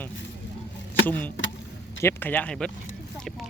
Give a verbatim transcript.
ซุ่มเก็บขยะให้เบิดเก็บ